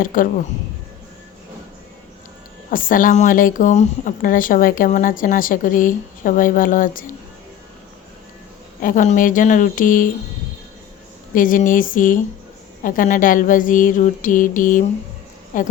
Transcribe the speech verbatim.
করব। আসসালামু আলাইকুম, আপনারা সবাই কেমন আছেন? আশা করি সবাই ভালো আছেন। এখন মেয়ের জন্য রুটি ভেজে নিয়েছি। এখানে ডাল ভাজি, রুটি, ডিম। এখন